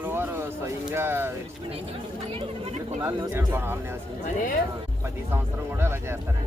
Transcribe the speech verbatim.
వారు స్వయంగా కొనాలి నివసించి పది సంవత్సరం కూడా ఇలా చేస్తారండి.